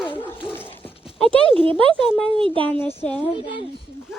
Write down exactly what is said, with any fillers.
А ten grybas ar man vaidenasi?